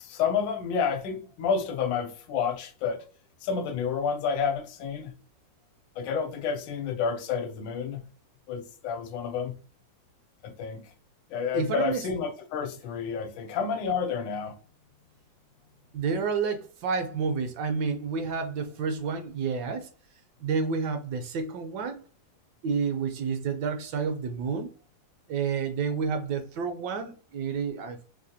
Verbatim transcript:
Some of them, yeah, I think most of them I've watched, but some of the newer ones I haven't seen. Like, I don't think I've seen The Dark Side of the Moon. Was that was one of them, I think. Yeah, I, but I've seen like the first three, I think. How many are there now? There are like five movies. I mean, we have the first one, yes. Then we have the second one, eh, which is The Dark Side of the Moon. Uh, then we have the third one. It is, I